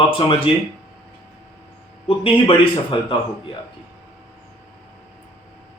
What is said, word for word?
आप समझिए उतनी ही बड़ी सफलता होगी आपकी।